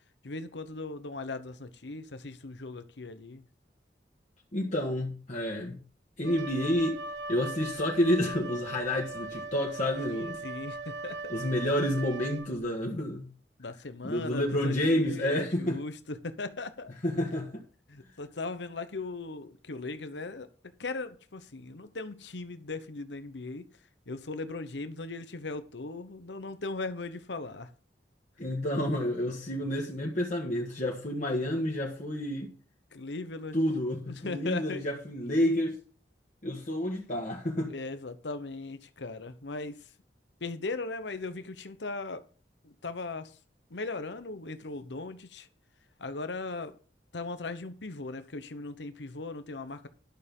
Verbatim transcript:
De vez em quando eu dou, dou uma olhada nas notícias, assisto um jogo aqui e ali. Então, é, N B A, eu assisto só aqueles os highlights do TikTok, sabe? Sim, O- sim. os melhores momentos da, do, Da do semana, dos LeBron seus James, dias, é. justo. Só tava vendo lá que o, que o Lakers, né? Eu quero, tipo assim, eu não tenho um time definido na N B A. Eu sou o LeBron James, onde ele tiver eu tô, não, não tenho vergonha de falar. Então, eu, eu sigo nesse mesmo pensamento. Já fui Miami, já fui Cleveland. tudo. Cleveland, já fui Lakers. Eu sou onde tá. É, exatamente, cara. Mas perderam, né? Mas eu vi que o time tá tava melhorando, entrou o Doncic. Agora estavam atrás de um pivô, né? Porque o time não tem pivô, não tem uma marca